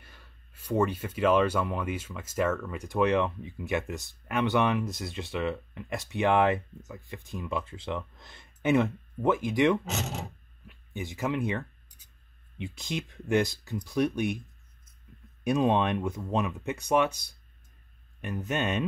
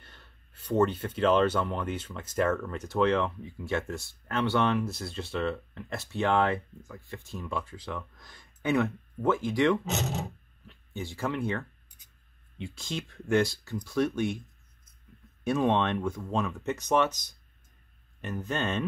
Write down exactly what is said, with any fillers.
forty, fifty dollars on one of these from like Starrett or Mitutoyo. You can get this Amazon. This is just a an S P I. It's like fifteen bucks or so. Anyway, what you do is you come in here, you keep this completely in line with one of the pick slots, and then